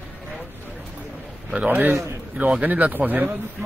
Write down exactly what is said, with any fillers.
Alors, les, il aura gagné de la troisième.